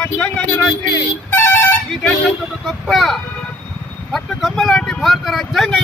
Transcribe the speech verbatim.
రాజ్యాంగాన్ని రాసి ఈ దేశంలో ఒక గొప్ప పట్టుకొమ్మ లాంటి భారత రాజ్యాంగం